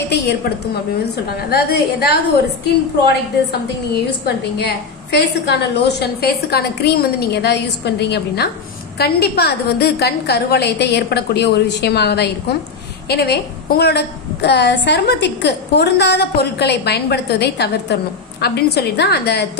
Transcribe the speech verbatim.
ஏற்படுத்தும் அப்படின்னு சொல்றாங்க. அதாவது ஏதாவது ஒரு ஸ்கின் ப்ராடக்ட் சம்திங் நீங்க யூஸ் பண்றீங்க, ஃபேஸுக்கான லோஷன், ஃபேஸுக்கான கிரீம் வந்து நீங்க ஏதாவது யூஸ் பண்றீங்க அப்படின்னா கண்டிப்பா அது வந்து கண் கருவளையத்தை ஏற்படக்கூடிய ஒரு விஷயமாக தான் இருக்கும். எனவே உங்களோட சருமத்திற்கு பொருந்தாத பொருட்களை பயன்படுத்துவதை தவிர்த்தரணும் அப்படின்னு சொல்லிட்டு தான் அந்த